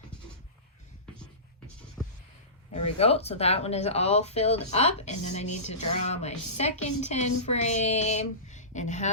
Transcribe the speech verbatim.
There we go. So that one is all filled up, and then I need to draw my second ten frame and have